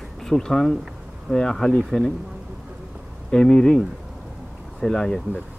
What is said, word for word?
sultanın veya halifenin, emirin selahiyetinde.